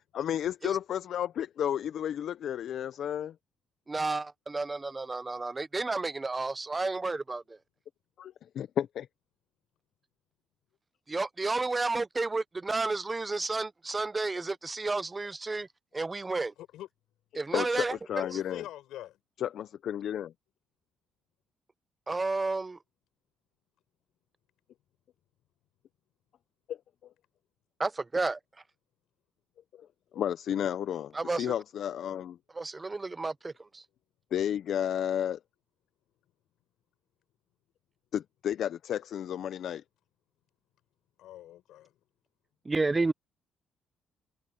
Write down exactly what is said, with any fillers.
I mean, it's still it's, the first round pick though. Either way you look at it, you know what I'm saying? Nah, no, no, no, no, no, no, no. They they not making it off, so I ain't worried about that. the The only way I'm okay with the Niners losing sun, Sunday is if the Seahawks lose too and we win. If none oh, of Chuck that, was trying to get in. Chuck must have couldn't get in. Um. I forgot. I'm about to see now. Hold on. The Seahawks say, got um. I'm about to say, let me look at my pick'ems. They got the they got the Texans on Monday night. Oh, okay. Yeah, they.